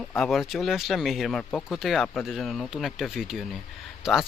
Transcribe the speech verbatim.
আবার চলে আসলাম মেহেরমার পক্ষ থেকে আপনাদের জন্য নতুন একটা ভিডিও নিয়ে। তো আজ